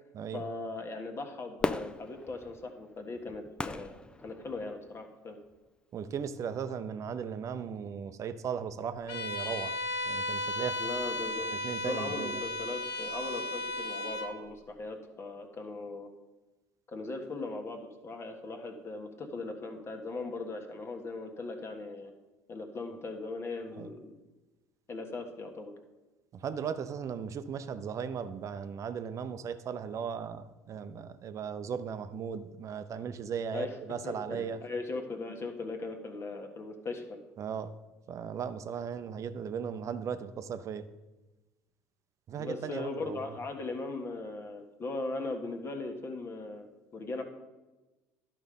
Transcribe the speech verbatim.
ايوه. فيعني ضحى بحبيبته عشان صاحبه، فدي كانت كانت حلوه يعني بصراحه. والكيمستري اساسا من عادل امام وسعيد صالح بصراحه يعني روعه، يعني انت مش هتلاقيها في لا الاثنين دول تاني. عملوا مسلسلات، عملوا افلام كتير مع بعض وعملوا مسرحيات، فكانوا كانوا زي الفل مع بعض بصراحه يا اخي. الواحد مفتقد الافلام بتاعت زمان برضه، عشان هو زي ما قلت لك يعني الافلام بتاعت زمان هي ال- الاساس يعتبر. لحد دلوقتي اساسا لما بشوف مشهد زهايمر بين عادل امام وسعيد صالح اللي هو آم، يبقى زورنا يا محمود ما تعملش زي عيال ايوه بسأل عليا. ايوه شفت ده، شفت اللي كان في ال- في المستشفى. اه. فلا بصراحه يعني الحاجات اللي بينهم لحد دلوقتي بتأثر فيا. وفي حاجات بس تانية هو برضه ع- برضه. عادل امام، آه، اللي هو انا بالنسبه لي فيلم آه، مرجان